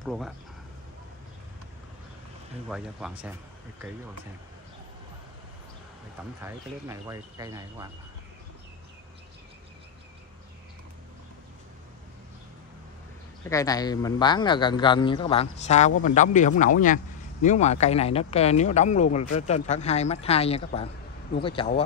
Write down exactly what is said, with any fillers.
luôn á. Để quay cho các bạn xem, quay kỹ cho các bạn xem. Để tổng thể cái clip này quay cây này các bạn. Cái cây này mình bán là gần gần như các bạn, sao quá mình đóng đi không nổi nha. Nếu mà cây này nó nếu đóng luôn là trên khoảng hai mét hai nha các bạn. Luôn cái chậu á,